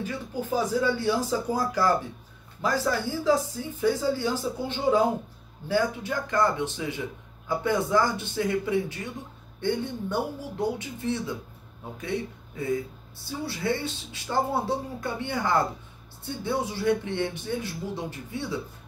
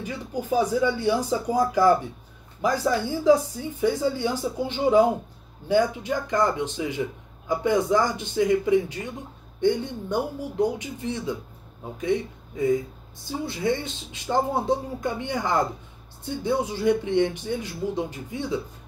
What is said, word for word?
Dito por fazer aliança com Acabe, mas ainda assim fez aliança com Jorão, neto de Acabe, ou seja, apesar de ser repreendido, ele não mudou de vida, ok? E, se os reis estavam andando no caminho errado, se Deus os repreende e eles mudam de vida,